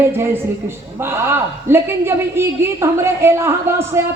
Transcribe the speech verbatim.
जय श्री कृष्ण। लेकिन जब ये गीत हमरे इलाहाबाद से